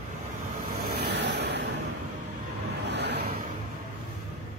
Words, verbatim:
(no speech)